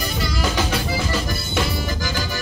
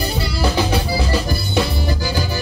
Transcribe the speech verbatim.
(no speech)